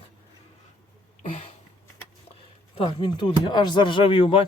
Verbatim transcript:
Так, він тут аж заржавів, бач.